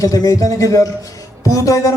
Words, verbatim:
meydana geliyor. Buğdayların